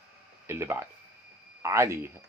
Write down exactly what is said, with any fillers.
اللي بعده علي